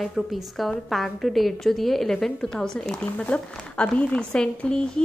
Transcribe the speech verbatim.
five rupees का, और packed date जो दी है इलेवन टू थाउजेंड एटीन, मतलब अभी रिसेंटली ही